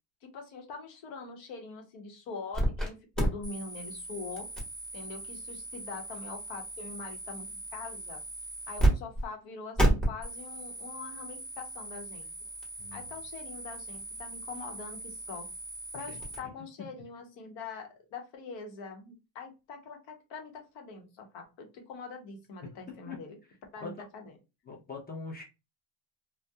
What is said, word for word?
Tipo assim, eu estava misturando um cheirinho assim de suor, de quem ficou dormindo nele suou, entendeu? Que isso se dá também ao fato que o meu marido tá muito em casa. Aí o sofá virou assim quase um- uma ramificação da gente. Aí tá o cheirinho da gente que tá me incomodando que só. Pra juntar com o cheirinho assim da, da frieza. Aí tá aquela. ca- Pra mim tá fedendo o sofá. Eu tô incomodadíssima de estar em cima dele. Pra mim tá Bota, fedendo. bo- bota uns